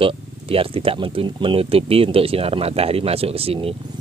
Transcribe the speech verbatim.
untuk biar tidak menutupi untuk sinar matahari masuk ke sini.